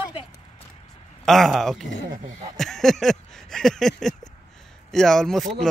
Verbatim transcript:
Ah, okay. Ja, almost close.